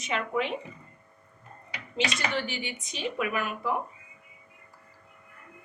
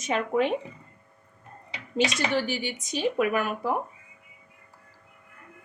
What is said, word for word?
Share করি। মিষ্টি দই দিয়ে দিচ্ছি পরিমাণ মতো।